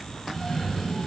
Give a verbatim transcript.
(no speech)